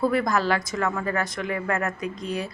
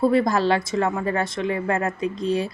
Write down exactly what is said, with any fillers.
খুবই ভাল লাগছিলো আমাদের আসলে বেড়াতে গিয়ে।